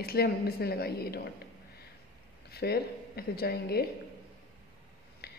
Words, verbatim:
इसलिए हम इसने लगाई ये डॉट। फिर ऐसे जाएंगे